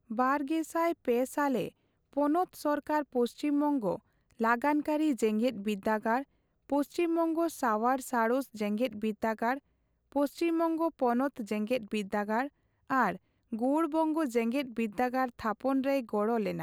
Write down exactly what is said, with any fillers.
ᱵᱟᱨᱜᱮᱥᱟᱭ ᱯᱮ ᱥᱟᱞᱮ ᱯᱚᱱᱚᱛ ᱥᱚᱨᱠᱟᱨ ᱯᱚᱪᱷᱤᱢᱵᱚᱝᱜᱚ ᱞᱟᱜᱟᱱᱠᱟᱹᱨᱤ ᱡᱮᱜᱮᱫᱵᱤᱨᱫᱟᱹᱜᱟᱲ, ᱯᱚᱪᱷᱤᱢᱵᱚᱝᱜᱚ ᱥᱟᱣᱟᱨ ᱥᱟᱬᱮᱥ ᱡᱮᱜᱮᱫᱵᱤᱨᱫᱟᱹᱜᱟᱲ, ᱯᱚᱪᱷᱤᱢᱵᱚᱝᱜᱚ ᱯᱚᱱᱚᱛ ᱡᱮᱜᱮᱫᱵᱤᱨᱫᱟᱹᱜᱟᱲ ᱟᱨ ᱜᱳᱣᱚᱲᱵᱚᱝᱜᱚ ᱡᱮᱜᱮᱫᱵᱤᱨᱫᱟᱹᱜᱟᱲ ᱛᱷᱟᱯᱚᱱ ᱨᱮᱭ ᱜᱚᱲᱚ ᱞᱮᱱᱟ ᱾